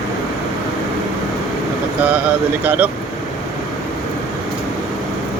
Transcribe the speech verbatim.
napaka-delikado.